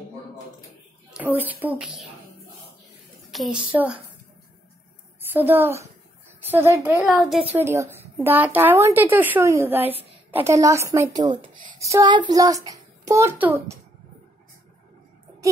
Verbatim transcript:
Oh, spooky. Okay, so so the so the drill of this video that I wanted to show you guys that I lost my tooth. So I've lost four tooth.